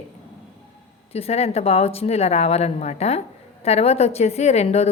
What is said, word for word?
చూసారా ఎంత బాగా వచ్చిందో, ఇలా రావాలన్నమాట. తర్వాత వచ్చేసి రెండోది